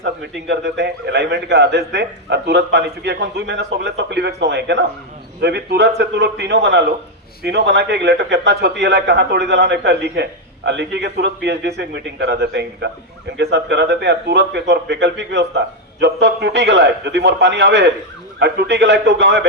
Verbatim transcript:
साथ मीटिंग कर देते हैं, अलाइनमेंट का आदेश दे और तुरंत पानी, चूंकि এখন দুই महीना सबले तो क्लिवेक्स है क्या ना, तो अभी तुरंत से तू लोग तीनों बना लो, तीनों बना के एक लेटर कितना छोटी है कहाँ तोड़ी दला एक लिखे और लिखी के तुरंत पीएचडी से एक मीटिंग करा देते हैं, इनका इनके साथ करा देते हैं। तुरंत वैकल्पिक व्यवस्था जब तक टूटी गला है, यदि मोर पानी आवे है और टूटी गला है तो गाँव